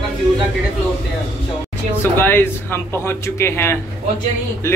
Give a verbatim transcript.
Confuse है किहड़े floor ते है। सो गाइस हम पहुंच चुके हैं। पहुंचे नहीं